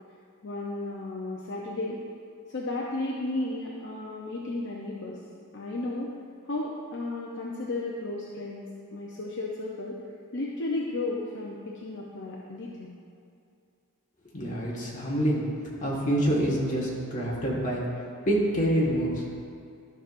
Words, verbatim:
one uh, Saturday. So that led me uh, meeting the neighbors. I know how uh, consider close friends. My social circle literally grow from picking up a little. Yeah, it's humbling. Our future is just drafted by big career moves.